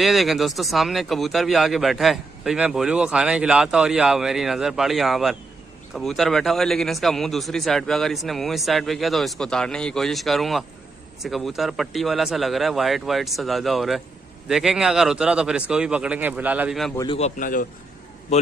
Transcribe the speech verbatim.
ये देखें दोस्तों, सामने कबूतर भी आके बैठा है। भाई मैं भोलू को खाना ही खिलाता और ये मेरी नजर पड़ी यहाँ पर कबूतर बैठा हुआ है, लेकिन इसका मुंह दूसरी साइड पे। अगर इसने मुंह इस साइड पे किया तो इसको उतारने की कोशिश करूंगा। इसे कबूतर पट्टी वाला सा लग रहा है, व्हाइट व्हाइट सा ज्यादा हो रहा है। देखेंगे अगर उतरा तो फिर इसको भी पकड़ेंगे। फिलहाल अभी मैं भोलू को अपना जो